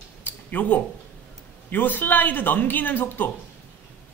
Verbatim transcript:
요거 요 슬라이드 넘기는 속도